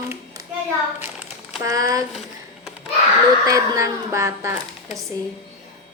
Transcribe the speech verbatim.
pag bloated ng bata kasi